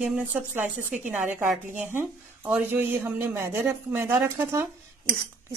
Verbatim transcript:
ये हमने सब स्लाइसेस के किनारे काट लिए हैं और जो ये हमने मैदे रख, मैदा रखा था इस